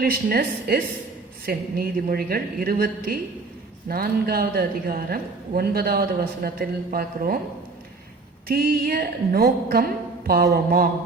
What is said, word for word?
Foolishness is sin. நீதிமொழிகள் இருபத்தி நான்காவது அதிகாரம் ஒன்பதாவது வசனத்தில் பார்க்கிறோம். தீய நோக்கம் பாவமா?